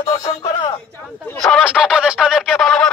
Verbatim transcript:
দর্শন করা স্বরাষ্ট্র উপদেষ্টাদেরকে ভালোভাবে